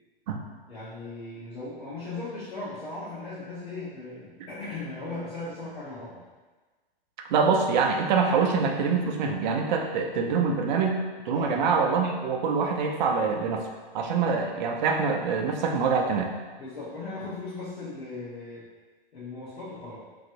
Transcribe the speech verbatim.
يعني يزود، هو مش هيزود اشتراك، بس انا اعرف الناس بحيث ايه ت- هو يبقى سهل السمك عليهم اكتر. لا بص، يعني انت ما تحاولش انك تلم فلوس منهم، يعني انت ت- تديلهم البرنامج، تقول لهم يا اه جماعه والله هو كل واحد هيدفع ل- لنفسه، عشان ما يعني تريح ن- نفسك من وجع الدماغ. بالظبط، واحنا هناخد فلوس بس ال- المواصلات وخلاص.